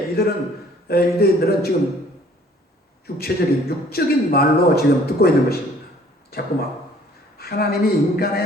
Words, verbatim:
이들은 유대인들은 지금 육체적인 육적인 말로 지금 듣고 있는 것입니다. 자꾸 막 하나님이 인간의